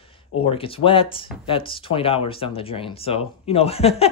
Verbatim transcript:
or it gets wet, that's twenty dollars down the drain. So, you know,